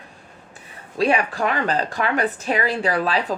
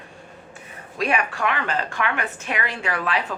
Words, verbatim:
We have karma. Karma is tearing their life